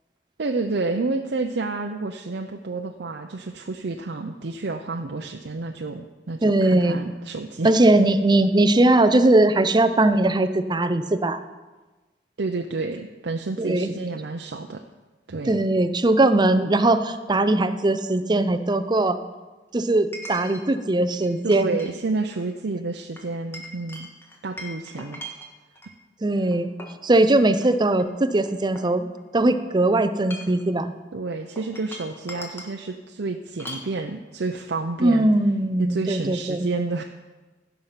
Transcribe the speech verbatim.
对对对，因为在家如果时间不多的话，就是出去一趟的确要花很多时间，那就那就看对，看手机。而且你你你需要就是还需要帮你的孩子打理是吧？对对对，本身自己时间对也蛮少的。对对，出个门，然后打理孩子的时间还多过就是打理自己的时间。对，现在属于自己的时间，嗯，大不如前了。对，所以就每次都有自己的时间的时候，都会格外珍惜，是吧？对，其实就手机啊这些是最简便、最方便也嗯，最省对对对。时间的。